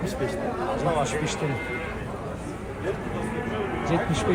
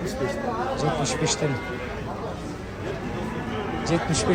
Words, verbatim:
yetmiş beş. yetmiş beş.